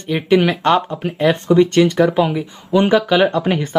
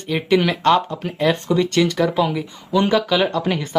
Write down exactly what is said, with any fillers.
eighteen में आप अपने ऐप्स को भी चेंज कर पाओगे, उनका कलर अपने हिसाब